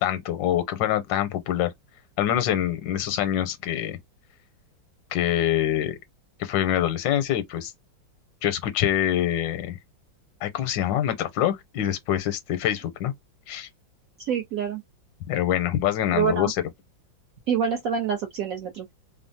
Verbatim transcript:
tanto o que fuera tan popular. Al menos en, en esos años que, que, que fue mi adolescencia y pues yo escuché, ay, ¿cómo se llama? Metroflog y después este Facebook, ¿no? Sí, claro. Pero bueno, vas Y ganando dos bueno, cero. igual estaba en las opciones Metro.